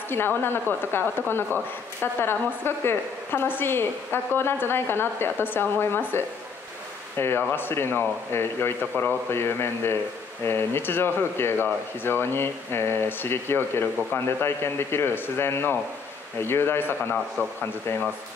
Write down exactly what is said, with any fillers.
好きな女の子とか男の子だったらもうすごく楽しい学校なんじゃないかなって私は思います。えー、網走の、えー、良いところという面で、えー、日常風景が非常に、えー、刺激を受ける、五感で体験できる自然の、えー、雄大さかなと感じています。